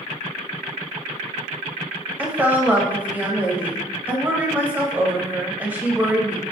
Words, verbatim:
I fell in love with the young lady. I worried myself over her, and she worried me.